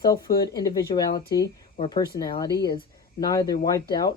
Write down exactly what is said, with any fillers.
selfhood, individuality, or personality is neither wiped out